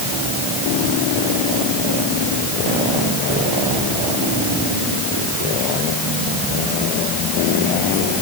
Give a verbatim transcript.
(no speech)